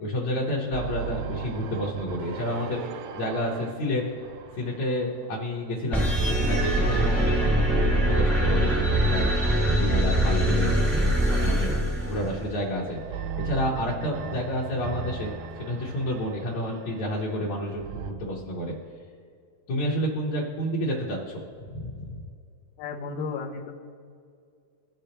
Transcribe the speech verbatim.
ওইসব জায়গাতে আসলে আমরা বেশি ঘুরতে পছন্দ করি। এছাড়া আমাদের জায়গা আছে সিলেট, সিলেটে আমি গেছিলাম। আসলে জায়গা আছে। এছাড়া আরেকটা জায়গা আছে বাংলাদেশে, সেটা হচ্ছে সুন্দরবন। এখানেও আর কি জাহাজে করে মানুষজন ঘুরতে পছন্দ করে। তুমি আসলে কোন জায়গা কোন দিকে যেতে চাচ্ছ? হ্যাঁ বন্ধু, আমি তো